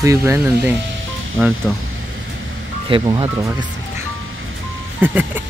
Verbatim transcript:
구입을 했는데 오늘 또 개봉하도록 하겠습니다.